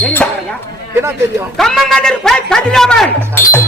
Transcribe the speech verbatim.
என்ன தெரியும்? கம்மங்கதிர் போய் கதிராமன்